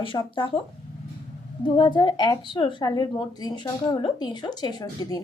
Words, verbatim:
সপ্তাহ। দু হাজার একশো সালের মোট দিন সংখ্যা হলো তিনশো ছেষট্টি দিন।